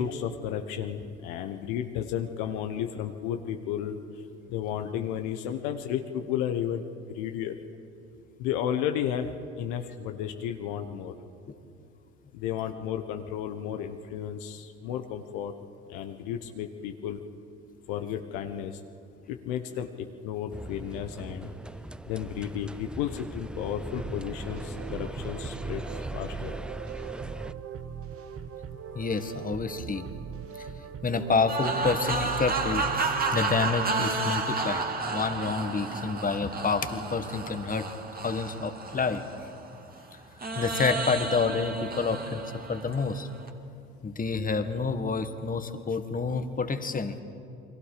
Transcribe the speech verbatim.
roots of corruption, and greed doesn't come only from poor people. They wanting money. Sometimes rich people are even greedier. They already have enough, but they still want more. They want more control, more influence, more comfort, and greeds make people forget kindness. It makes them ignore fairness and then greedy. People sit in powerful positions, corruption spreads faster. Yes, obviously. When a powerful person is careful, the damage is multiplied. One wrong decision by a powerful person can hurt thousands of lives. The sad part is the ordinary people often suffer the most. They have no voice, no support, no protection.